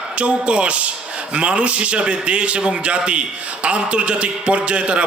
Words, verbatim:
চৌকস মানুষ হিসাবে দেশ এবং জাতি আন্তর্জাতিক পর্যায়ে তারা